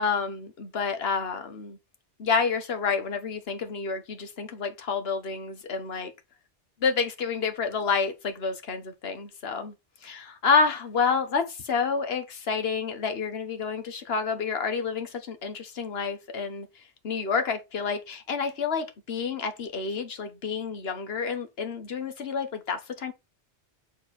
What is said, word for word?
Um, but, um, yeah, you're so right. Whenever you think of New York, you just think of, like, tall buildings and, like, the Thanksgiving Day parade, the lights, like, those kinds of things, so. Ah, well, that's so exciting that you're going to be going to Chicago, but you're already living such an interesting life in New York, I feel like. And I feel like being at the age, like, being younger and, and doing the city life, like, that's the time